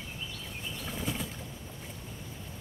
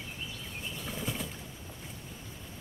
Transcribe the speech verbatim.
(no speech)